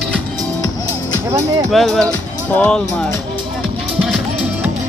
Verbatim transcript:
Well, well, all my.